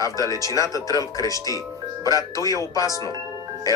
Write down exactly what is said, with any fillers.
А в далечината Тръмп крещи: брат, той е опасно.